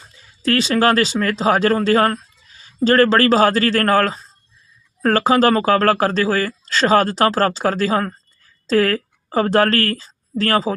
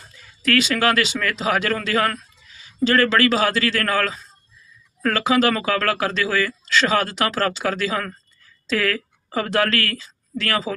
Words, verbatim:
तीस ਸਿੰਘਾਂ ਦੇ ਸਮੇਤ ਹਾਜ਼ਰ ਹੁੰਦੇ ਹਨ, ਜਿਹੜੇ ਬੜੀ ਬਹਾਦਰੀ ਦੇ ਨਾਲ ਲੱਖਾਂ ਦਾ ਮੁਕਾਬਲਾ ਕਰਦੇ ਹੋਏ ਸ਼ਹਾਦਤਾਂ ਪ੍ਰਾਪਤ ਕਰਦੇ ਹਨ ਅਤੇ ਅਬਦਾਲੀ ਦੀਆਂ ਫੌਜਾਂ